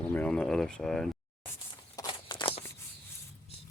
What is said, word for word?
for me on the other side.